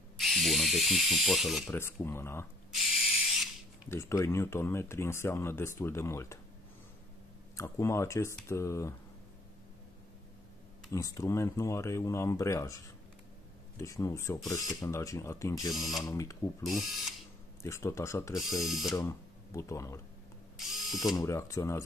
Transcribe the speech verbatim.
Bună, deci nici nu pot să-l opresc cu mâna. Deci doi newton metri înseamnă destul de mult. Acum acest uh, instrument nu are un ambreiaj. Deci nu se oprește când atingem un anumit cuplu. Deci tot așa trebuie să eliberăm butonul. Butonul reacționează